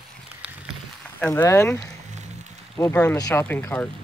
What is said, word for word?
And then we'll burn the shopping cart.